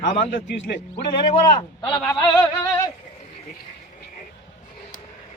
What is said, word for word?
हा मागं तीसले कुठे रे बोला चला बाबा